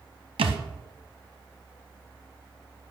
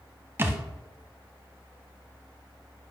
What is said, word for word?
(no speech)